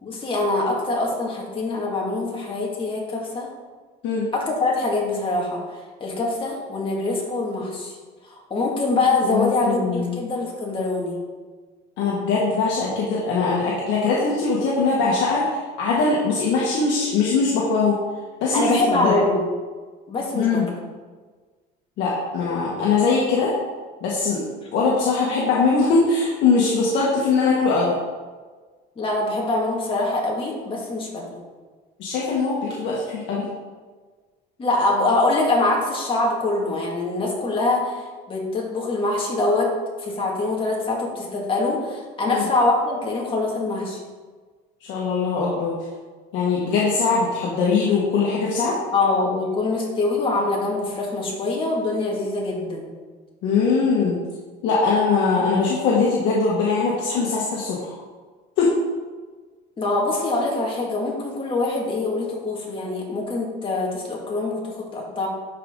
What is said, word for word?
بصي انا اكتر اصلا حاجتين انا بعملهم في حياتي هي الكبسه. مم. اكتر ثلاث حاجات بصراحه: الكبسه والنجريسكو والمحشي. وممكن بقى تزودي عليهم ايه مم. الكبده الاسكندراني. انا بجد بعشق كده. انا الأك- الاكلات اللي انت قلتيها كلها بعشقها، عدا بس المحشي مش مش مش بكرهه، بس انا مش بحب بفضله. اعمله بس مش باكله. امم لا، ما انا زي كده، بس ولا بصراحه بحب اعمله ومش بستلطف ان انا اكله قوي. لا انا بحب اعمله بصراحه قوي بس مش باكله. مش شايفه ان هو بياخد وقت طويل قوي. لا هقول لك انا عكس الشعب كله، يعني الناس كلها بتطبخ المحشي دوت في ساعتين وثلاث ساعات وبتستثقله. انا في ساعه واحده تلاقيني مخلصه المحشي. ان شاء الله، الله اكبر. يعني بجد ساعة بتحضري له وكل حاجة في ساعة. اه ويكون مستوي وعامله جنبه فراخ مشويه والدنيا لذيذه جدا. امم لا، انا ما انا بشوف والدتي بجد ربنا يعينها بتصحى من الساعة ستة الصبح. ده بصي هقول لك على حاجه، ممكن كل واحد ايه وليه طقوسه، يعني ممكن ت- تسلق الكرنب وتاخد تقطعه.